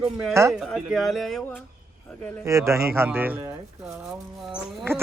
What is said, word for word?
ਇਹ ਦਹੀਂ ਖਾਂਦੇ